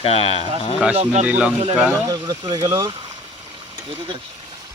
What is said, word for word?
কাশ্মীরি লঙ্কা চলে গেল।